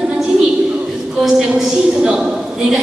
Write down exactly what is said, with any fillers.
街に復興してほしいとの願い